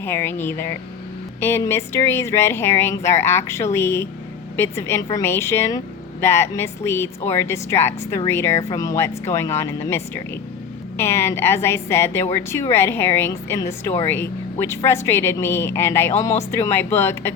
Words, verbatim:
herring either. In mysteries, red herrings are actually bits of information that misleads or distracts the reader from what's going on in the mystery. And as I said, there were two red herrings in the story, which frustrated me, and I almost threw my book